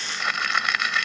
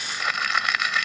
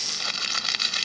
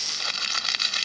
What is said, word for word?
(no speech)